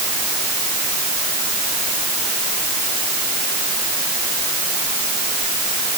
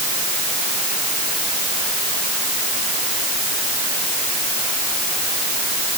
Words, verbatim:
(no speech)